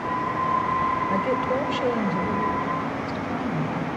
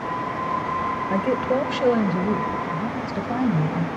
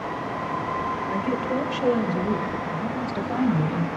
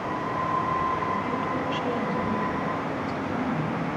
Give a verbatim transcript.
I get twelve shillings a week. That's to find me.